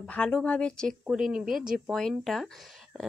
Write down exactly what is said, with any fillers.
ভালোভাবে চেক করে নিবে যে পয়েন্টটা